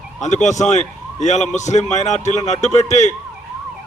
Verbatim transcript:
అందుకోసం ఇవాళ ముస్లిం మైనార్టీలను అడ్డుపెట్టి